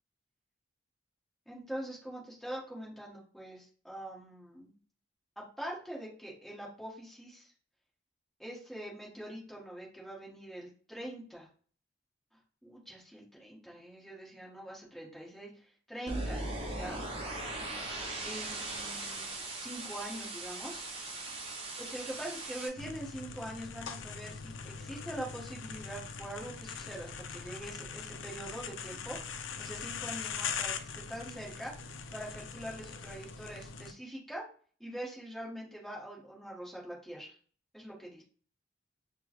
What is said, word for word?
Entonces, como te estaba comentando, pues, am, aparte de que el Apófisis, ese meteorito, ¿no ve? Que va a venir el treinta. Ucha, sí, el treinta es. Yo decía, no, va a ser treinta y seis. treinta, ya. En cinco años, digamos. Porque lo que pasa es que recién en cinco años vamos a ver si existe la posibilidad, por algo que suceda, hasta que llegue ese, ese periodo de tiempo, o sea, cinco años más para que esté tan cerca, para calcularle su trayectoria específica y ver si realmente va o, o no a rozar la Tierra. Es lo que dice.